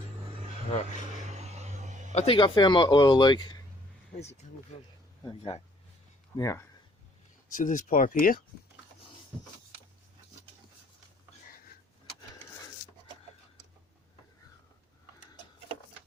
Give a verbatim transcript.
Uh, I think I found my oil leak. Where's it coming from? Okay. Now, so this pipe here.